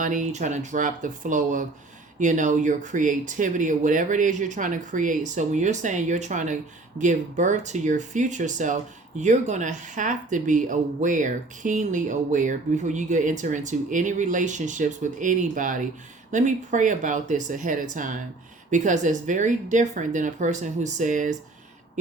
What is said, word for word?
money, trying to drop the flow of, you know, your creativity or whatever it is you're trying to create. So when you're saying you're trying to give birth to your future self, you're going to have to be aware, keenly aware, before you get enter into any relationships with anybody. Let me pray about this ahead of time, because it's very different than a person who says,